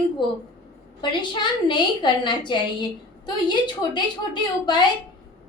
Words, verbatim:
को परेशान नहीं करना चाहिए। तो ये छोटे छोटे उपाय